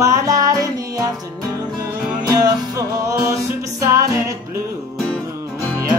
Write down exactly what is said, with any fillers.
Twilight in the afternoon, you're full supersonic blue.